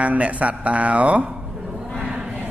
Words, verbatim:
nè sạt táo